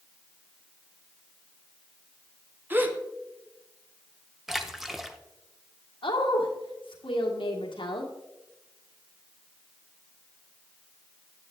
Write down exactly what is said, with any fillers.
Oh, squealed Maid Myrtle.